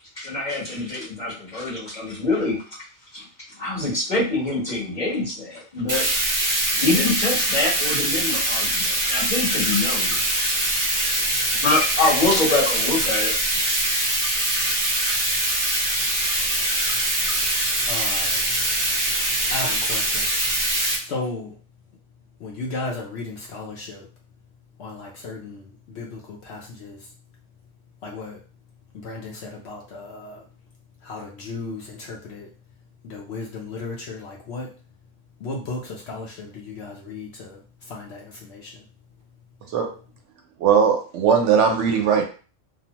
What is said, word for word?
Then I had to debate with Doctor Burgos. I was really, I was expecting him to engage that, but he didn't touch that or the minimum argument. I think because he knows. But I will go back and look at it. Uh, I have a question. So, when you guys are reading scholarship on like certain biblical passages, like what Brandon said about uh, how the Jews interpreted the wisdom literature, like what what books of scholarship do you guys read to find that information? What's up? Well, one that I'm reading right